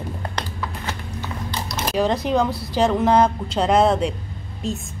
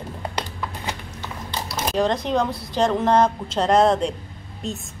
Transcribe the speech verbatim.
Y ahora sí vamos a echar una cucharada de pizca.